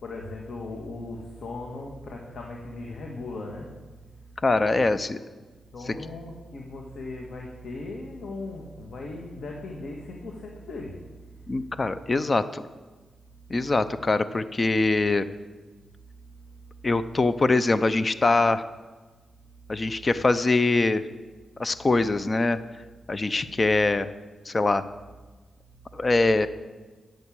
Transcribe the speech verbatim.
Por exemplo, o sono praticamente desregula, né? Cara, é, se, O se, sono que você vai ter não vai depender cem por cento dele. cara, exato, exato, cara, porque eu tô, por exemplo, a gente tá, a gente quer fazer as coisas, né? A gente quer, sei lá,